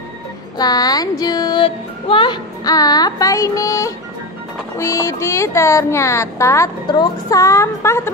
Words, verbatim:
Lanjut. Wah, apa ini? Widih, ternyata truk sampah.